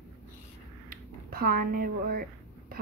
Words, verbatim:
Ponywort